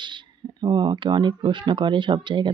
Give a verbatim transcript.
ও আমাকে অনেক প্রশ্ন করে সব জায়গাতে।